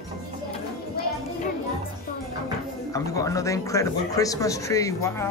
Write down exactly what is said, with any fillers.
And we've got another incredible Christmas tree. Wow.